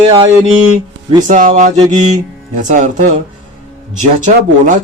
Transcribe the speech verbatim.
आयनी विसावा जगी. याचा अर्थ ज्याच्या बोला